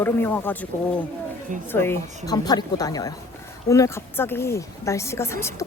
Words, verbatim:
여름이 와가지고 저희 반팔 입고 다녀요. 오늘 갑자기 날씨가 삼십 도